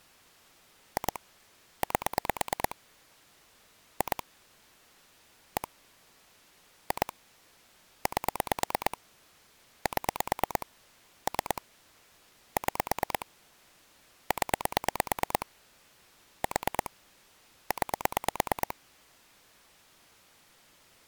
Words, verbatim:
(no speech)